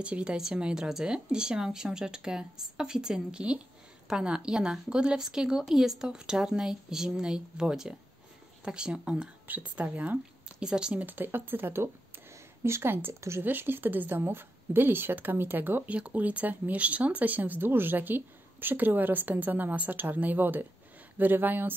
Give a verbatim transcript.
Witajcie, witajcie moi drodzy. Dzisiaj mam książeczkę z oficynki pana Jana Godlewskiego i jest to W czarnej, zimnej wodzie. Tak się ona przedstawia. I zaczniemy tutaj od cytatu. Mieszkańcy, którzy wyszli wtedy z domów, byli świadkami tego, jak ulice mieszczące się wzdłuż rzeki przykryła rozpędzona masa czarnej wody, wyrywając